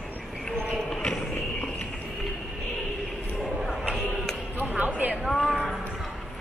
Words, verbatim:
做好点咯。